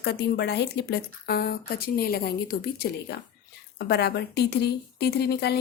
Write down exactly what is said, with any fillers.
का तीन बड़ा है इसलिए प्लस का चिन्ह नहीं लगाएंगे तो भी चलेगा। अब बराबर टी थ्री टी थ्री निकालने